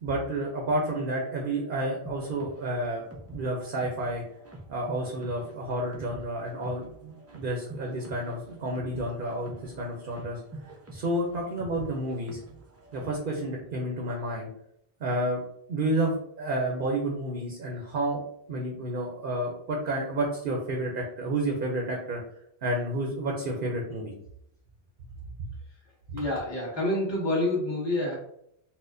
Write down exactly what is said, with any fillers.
But uh, apart from that, every I also uh, love sci-fi, uh, also love horror genre and all this uh, this kind of comedy genre, all this kind of genres. So talking about the movies, the first question that came into my mind: uh, do you love uh, Bollywood movies, and how many, you know, uh, what kind, what's your favorite actor, who's your favorite actor, and who's what's your favorite movie? Yeah, yeah. Coming to Bollywood movie, uh,